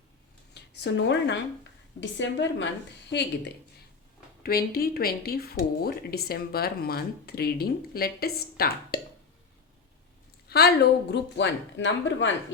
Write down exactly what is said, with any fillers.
So ನೋಡೋಣ December month ಹೇಗಿದೆ. Twenty twenty four December month reading. Let us start. Hello group one, number one